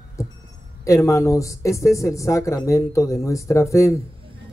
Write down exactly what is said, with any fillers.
Hermanos, este es el sacramento de nuestra fe.